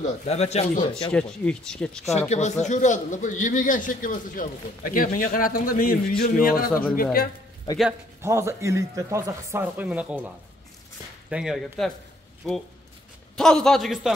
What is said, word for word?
ilk tishga chiqarib qo'ysa. Shekkamasi sho'radi. Bu yemagan shekkamasi shabu qo'y. Aka, menga qaratingda, men videoni menga qarating aka. Aka, toza elitda, toza hisar qo'y bunaqa bo'ladi. Dangal gapda bu toza Tojikiston